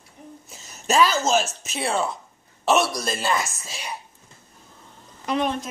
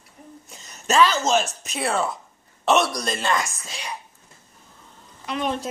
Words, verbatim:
That was pure ugly nasty. I'm going to take